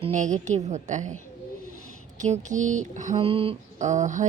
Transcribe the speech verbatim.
negative होता है, क्योंकि हम हर